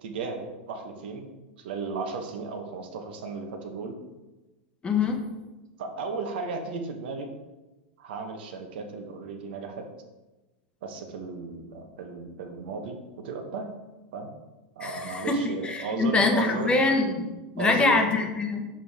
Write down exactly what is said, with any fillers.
اتجاهه راح لفين خلال العشر سنين او خمستاشر سنه اللي فاتوا دول. اها فاول حاجه هتيجي في دماغي هعمل الشركات اللي اوريدي نجحت بس في في الماضي وتبقى بتاعتي. فاهم؟ معلش انت انت حرفيا راجع